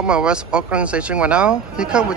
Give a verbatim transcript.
Mở vào organization vào nào thì không